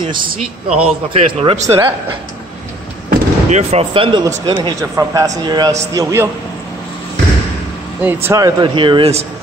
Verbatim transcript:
Your seat, the hole's gonna tear the rips to that. Your front fender looks good, and here's your front passenger uh, steel wheel. The entire third here is